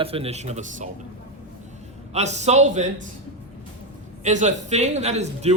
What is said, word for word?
Definition of a solvent. A solvent is a thing that is doing